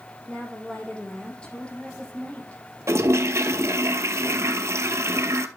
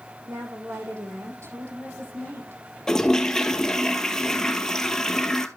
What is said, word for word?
Now the lighted lamp told her it was night.